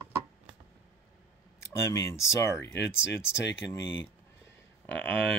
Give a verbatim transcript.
I mean, sorry, it's it's taken me. I